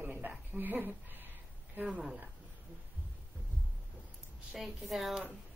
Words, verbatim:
coming back. Come on up. Shake it out.